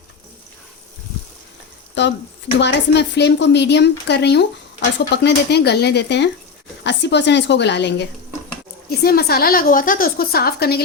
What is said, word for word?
तो अब दोबारा से मैं फ्लेम को मीडियम कर रही हूँ और इसको पकने देते हैं, गलने देते हैं। अस्सी परसेंट इसको गला लेंगे। इसमें मसाला लगा हुआ था तो उसको साफ़ करने के लिए